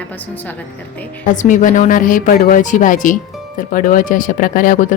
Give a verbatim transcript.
पासून स्वागत करते। आज मी बनवणार आहे पडवळची भाजी। तर पडवळची अशा प्रकारे अगोदर